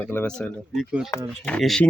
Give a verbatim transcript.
এই